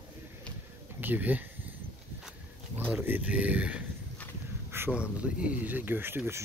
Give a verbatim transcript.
gibi var idi. Şu anda da iyice göçtü göçecek.